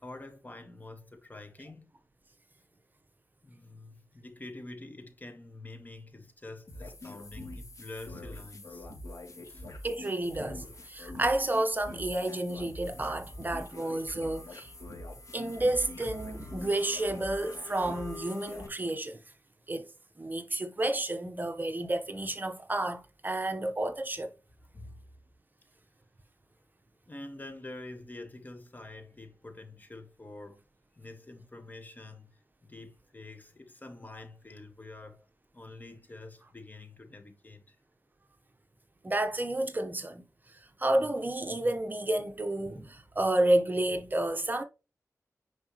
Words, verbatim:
What I find most striking, mm, the creativity it can mimic is just astounding. It blurs the lines. It really does. I saw some A I generated art that was uh, indistinguishable from human creation. It makes you question the very definition of art and authorship. And then there is the ethical side, the potential for misinformation, deep fakes. It's a minefield we are only just beginning to navigate. That's a huge concern. How do we even begin to uh, regulate uh, some?